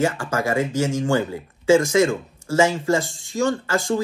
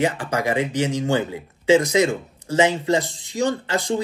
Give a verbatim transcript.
a pagar el bien inmueble. Tercero, la inflación ha subido